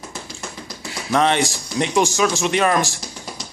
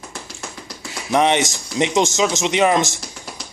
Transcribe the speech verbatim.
Nice. Make those circles with the arms.